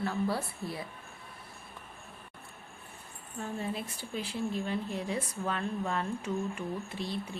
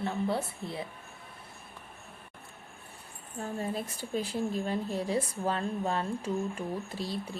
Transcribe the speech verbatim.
numbers here. Now the next question given here is one, one, two, two, three, three.